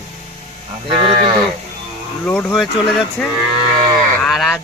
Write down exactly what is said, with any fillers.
এগুলো কিন্তু লোড হয়ে চলে যাচ্ছে। আর আজ